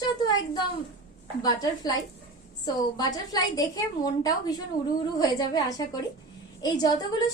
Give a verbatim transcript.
মুখটা তো একদম বাটারফ্লাই। সো বাটারফ্লাই দেখে মনটাও ভীষণ উড়ু উড়ু হয়ে যাবে আশা করি। এই যতগুলো